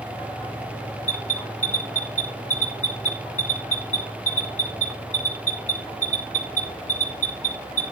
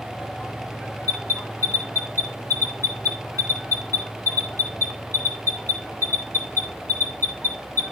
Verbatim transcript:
(no speech)